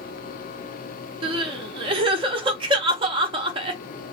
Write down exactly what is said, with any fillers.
Oh, God.